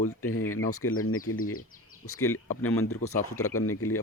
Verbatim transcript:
बोलते हैं, ना उसके लड़ने के लिए, उसके अपने मंदिर को साफ़ सुथरा करने के लिए